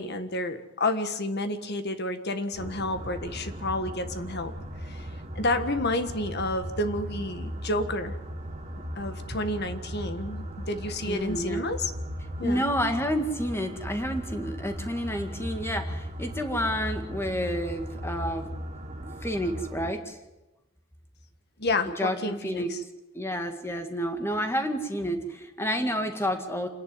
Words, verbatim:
and they're obviously medicated or getting some help, or they should probably get some help. And that reminds me of the movie Joker of twenty nineteen. Did you see it in cinemas? Yeah. No, I haven't seen it. I haven't seen uh, twenty nineteen. Yeah, it's the one with uh, Phoenix, right? Yeah, Joaquin Phoenix. Phoenix. Yes, yes. No, no, I haven't seen it, and I know it talks all